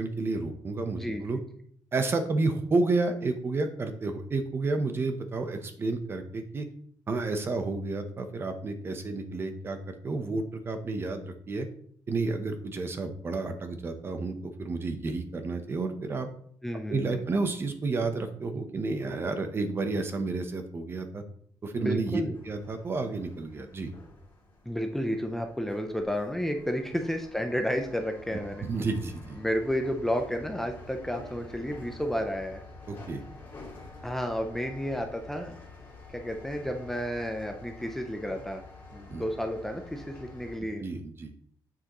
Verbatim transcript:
के लिए रोकूँगा, मुझे जी, बोलो, जी, जी। ऐसा कभी हो गया? एक हो गया करते हो, एक हो गया मुझे बताओ एक्सप्लेन करके कि हाँ, ऐसा हो गया था, फिर आपने कैसे निकले, क्या करते हो? वो ट्रिक आपने याद रखी है कि नहीं, अगर कुछ ऐसा बड़ा अटक जाता हूँ, तो फिर मुझे यही करना चाहिए, और फिर आप हुँ, हुँ, अपनी लाइफ हुँ। में ना उस चीज़ को याद रखते हो कि नहीं यार यार, एक बारी ऐसा मेरे साथ हो गया था, तो फिर मैंने ये बिल्कुल, किया था, तो आगे निकल गया। जी। बिल्कुल, ये जो मैं आपको लेवल्स बता रहा हूँ ना, ये एक तरीके से स्टैंडर्डाइज़ कर रखे हैं मैंने। जी, जी, जी। मेरे को ये जो ब्लॉक है ना, आज तक आप समझ चलिए बीसों बार आया है। ओके। हाँ, और मेन ये आता था, क्या कहते हैं, जब मैं अपनी थीसिस लिख रहा था, हुँ, दो साल होता है ना थीसिस लिखने के लिए। जी, जी।